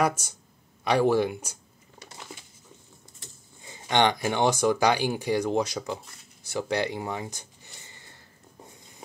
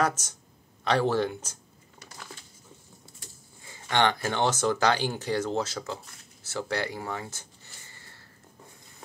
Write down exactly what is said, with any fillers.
But I wouldn't. Ah, and also that ink is washable, so bear in mind.